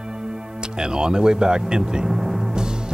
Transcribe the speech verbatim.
and on their way back empty.